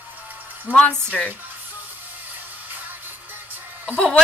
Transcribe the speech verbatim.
Monster. But what